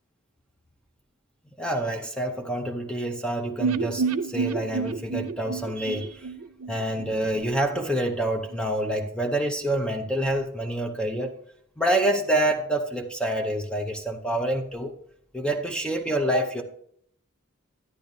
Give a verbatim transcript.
Yeah, like self accountability is how you can just say like I will figure it out someday, and uh, you have to figure it out now. Like whether it's your mental health, money, or career. But I guess that the flip side is like it's empowering too. You get to shape your life. Your